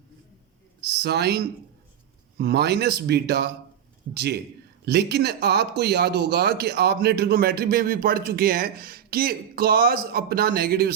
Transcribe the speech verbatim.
Sign minus beta जे। लेकिन आपको याद होगा कि आपने ट्रिग्नोमेट्री में भी पढ़ चुके हैं कि कॉज अपना नेगेटिव